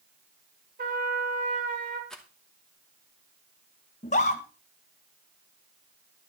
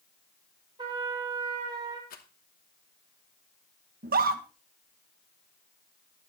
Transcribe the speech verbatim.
(no speech)